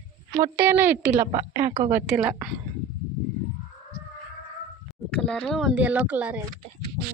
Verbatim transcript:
ಮೊಟ್ಟೆನೇ ಇಟ್ಟಿಲ್ಲಪ್ಪ, ಯಾಕೋ ಗೊತ್ತಿಲ್ಲ. ಕಲರು ಒಂದು ಯೆಲ್ಲೋ ಕಲರ್ ಇರುತ್ತೆ.